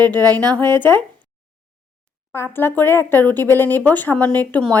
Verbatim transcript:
Dry না হয়ে যায়। পাতলা করে একটা রুটি বেলে নিব। সামান্য একটু ময়দা